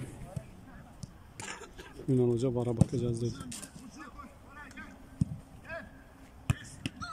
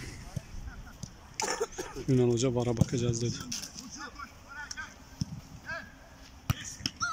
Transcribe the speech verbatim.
Ünal Hoca vara bakacağız dedi.